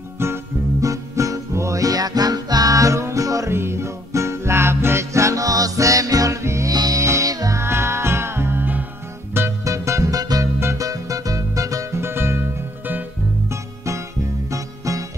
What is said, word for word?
Voy a cantar un corrido, la fecha no se me olvida.